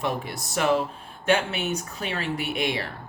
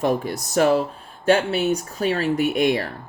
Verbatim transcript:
focus. So that means clearing the air.